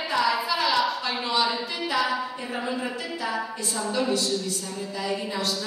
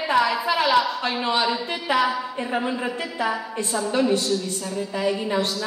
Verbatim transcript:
Eta etzarala Ainhoa reteta, Erramon reteta, esan doni zu bizarreta egin hausna.